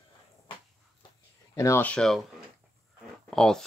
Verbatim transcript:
And I'll show all three.